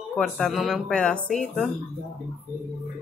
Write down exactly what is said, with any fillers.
cortándome un pedacito.